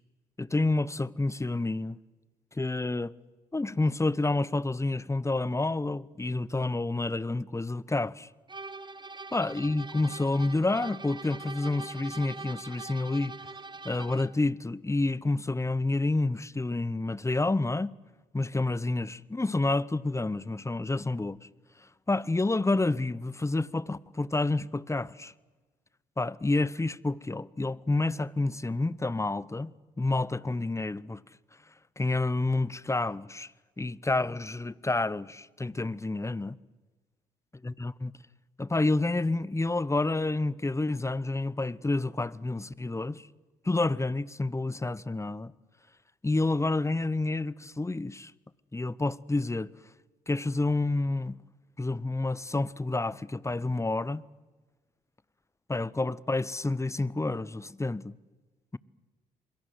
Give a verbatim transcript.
Eu tenho uma pessoa conhecida minha que antes começou a tirar umas fotozinhas com o telemóvel e o telemóvel não era grande coisa de carros. Pá, e começou a melhorar, com o tempo foi fazer um servicinho aqui, um servicinho ali, uh, baratito, e começou a ganhar um dinheirinho, investiu em material, não é? Umas camarazinhas, não são nada de topo gamas, mas são, já são boas. Pá, e ele agora vive fazer fotoreportagens para carros. Pá, e é fixe porque ele, ele começa a conhecer muita malta, malta com dinheiro, porque quem anda no mundo dos carros e carros caros tem que ter muito dinheiro, não é? Hum, epá, ele ganha, din- ele agora em que dois anos ganha pá, aí três ou quatro mil seguidores, tudo orgânico, sem publicidade, sem nada. E ele agora ganha dinheiro que se lixe. Pá. E eu posso te dizer, queres fazer um, por exemplo, uma sessão fotográfica pá, de uma hora, pá, ele cobra-te pá, aí sessenta e cinco euros ou setenta.